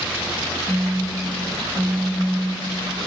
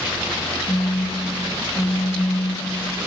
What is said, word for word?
(no speech)